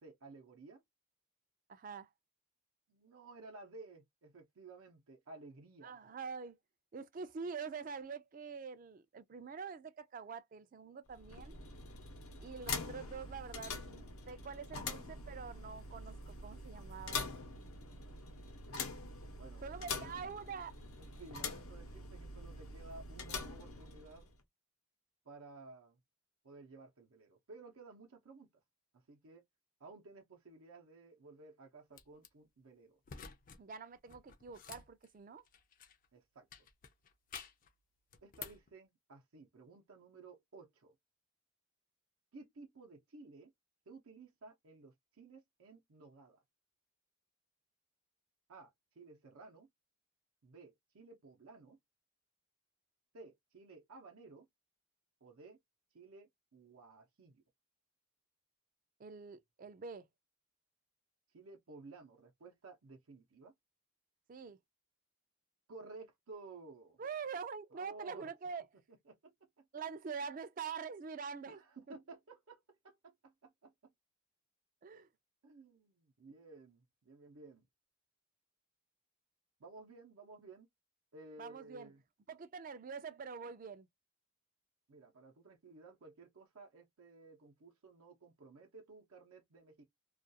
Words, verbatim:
C, alegoría. Ajá. No, era la D, efectivamente, alegría. Ay, es que sí, o sea, sabía que el, el primero es de cacahuate, el segundo también, y los otros dos, la verdad, sé cuál es el dulce, pero no conozco cómo se llamaba. Bueno, solo me queda una. Sí, lamento decirte que solo te queda una oportunidad para poder llevarte el velero, pero quedan muchas preguntas, así que aún tienes posibilidad de volver a casa con un velero. Ya no me tengo que equivocar porque si no... Exacto. Esta dice así, pregunta número ocho. ¿Qué tipo de chile se utiliza en los chiles en nogada? A, chile serrano. B, chile poblano. C, chile habanero. O D, chile guajillo. El, el B. Chile poblano, respuesta definitiva. Sí. Correcto. Ay, no, oh. Te lo juro que la ansiedad me estaba respirando. Bien, bien, bien, bien. Vamos bien, vamos bien. Eh, vamos bien. Un poquito nerviosa, pero voy bien. Mira, para tu tranquilidad, cualquier cosa, este concurso no compromete tu carnet de, Mexi